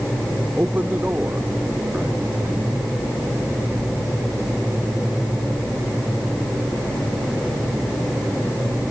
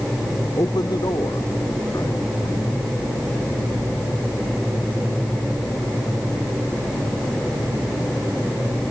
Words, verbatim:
Open the door.